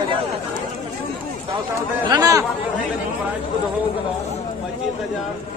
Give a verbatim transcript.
Rana.